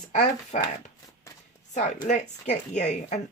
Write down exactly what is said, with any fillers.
of fab. So let's get you an